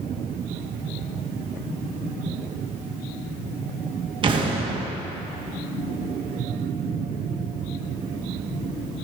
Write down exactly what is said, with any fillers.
(no speech)